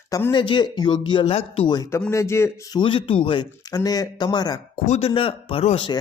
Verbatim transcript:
તમને જે યોગ્ય લાગતું હોય, તમને જે સૂઝતું હોય અને તમારા ખુદના ભરોસે